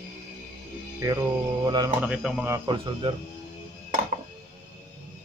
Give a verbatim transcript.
Pero wala naman ako nakita ng mga cold solder.